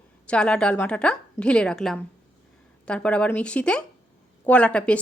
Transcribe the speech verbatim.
চাল আর ডাল বাটাটা ঢেলে রাখলাম। তারপর আবার মিক্সিতে কলাটা পেস্ট